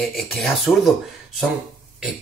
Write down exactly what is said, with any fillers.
Es que es absurdo. Son